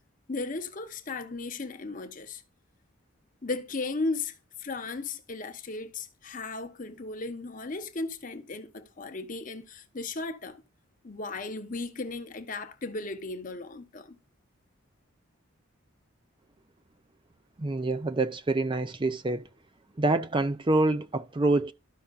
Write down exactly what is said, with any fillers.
the risk of stagnation emerges. The King's France illustrates how controlling knowledge can strengthen authority in the short term while weakening adaptability in the long term. Mm, yeah, that's very nicely said. That controlled approach